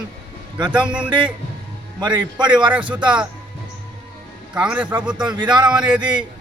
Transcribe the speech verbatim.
గతం నుండి మరి ఇప్పటి వరకు సుతా కాంగ్రెస్ ప్రభుత్వం విధానం అనేది